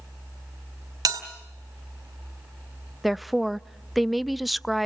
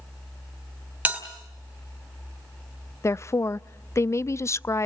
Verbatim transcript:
Therefore, they may be described